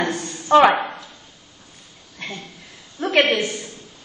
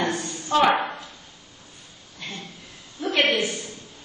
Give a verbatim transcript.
All right. Look at this.